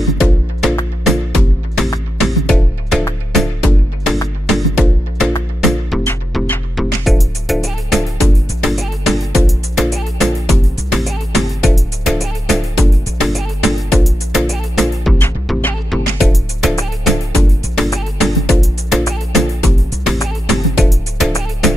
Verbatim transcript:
(no speech)